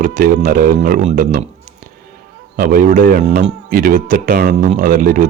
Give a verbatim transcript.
പ്രത്യേകം നരകങ്ങൾ ഉണ്ടെന്നും അവയുടെ എണ്ണം ഇരുപത്തെട്ടാണെന്നും അതല്ല ഇരുപത്തി